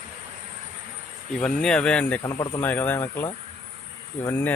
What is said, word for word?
ఇవన్నీ అవే అండి, కనపడుతున్నాయి కదా వెనకాల, ఇవన్నీ